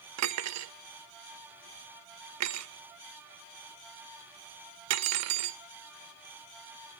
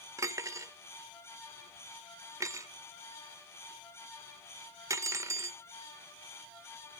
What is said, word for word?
(no speech)